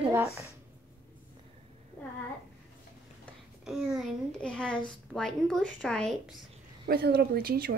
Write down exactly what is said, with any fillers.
Back. That. And it has white and blue stripes. With a little blue jean short.